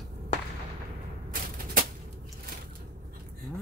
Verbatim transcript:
(no speech)